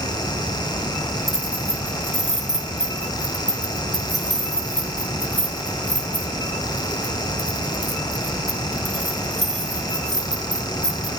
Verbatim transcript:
(no speech)